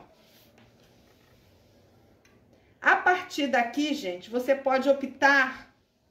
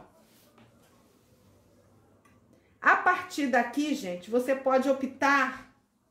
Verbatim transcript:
A partir daqui, gente, você pode optar